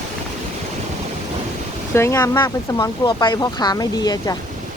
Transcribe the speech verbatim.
สวยงามมากเป็นสมอนกลัวไปเพราะขาไม่ดีอะจ้ะ